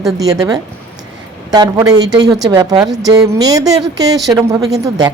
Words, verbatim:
দিয়ে দেবে। তারপরে এইটাই হচ্ছে ব্যাপার যে মেয়েদেরকে সেরকমভাবে কিন্তু দেখ